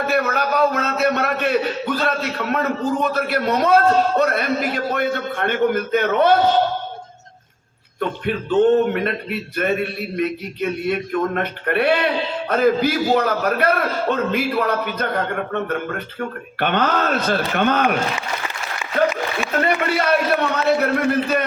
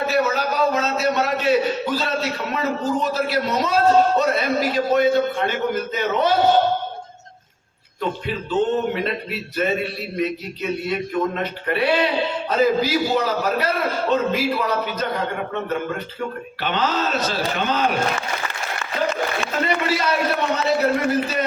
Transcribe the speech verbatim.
वड़ापाव बनाते हैं मराठे, गुजराती खम्मण, पूर्वोत्तर के मोमोज और एमपी के पोहे जब खाने को मिलते हैं रोज, तो फिर दो मिनट भी जहरीली मैगी के लिए क्यों नष्ट करे? अरे बीफ वाला बर्गर और मीट वाला पिज्जा खाकर अपना धर्म भ्रष्ट क्यों करे? कमाल सर, कमाल। जब इतने बढ़िया आइटम हमारे घर में मिलते हैं